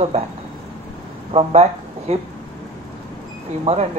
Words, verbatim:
the back. From back, hip, femur and